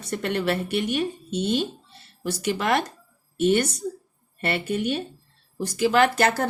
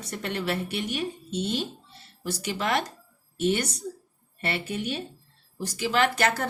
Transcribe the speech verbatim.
सबसे पहले वह के लिए ही, उसके बाद इज है के लिए, उसके बाद क्या कर